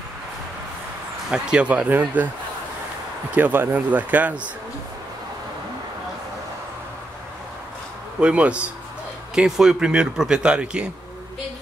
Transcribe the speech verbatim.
Aqui a varanda, aqui a varanda da casa. Oi, moço. Quem foi o primeiro proprietário aqui?